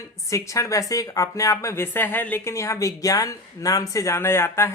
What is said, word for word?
शिक्षण वैसे एक अपने आप में विषय है, लेकिन यहाँ विज्ञान नाम से जाना जाता है।